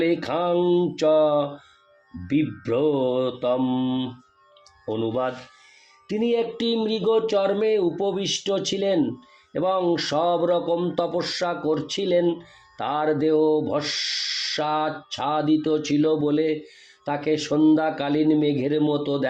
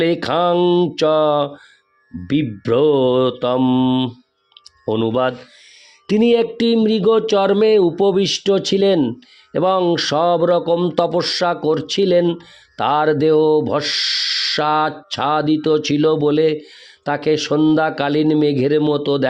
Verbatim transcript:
লেখাংচ বিব্রতম। অনুবাদ: তিনি একটি মৃগ চর্মে উপবিষ্ট ছিলেন এবং সব রকম তপস্যা করছিলেন। তার দেহ ভস্মাচ্ছাদিত ছিল বলে তাকে সন্ধ্যাকালীন মেঘের মতো